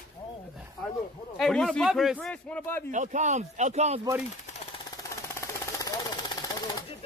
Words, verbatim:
Oh. All right, look, hold on. Hey, what one do you see, Chris? You, Chris? One above you. L coms. L coms, buddy.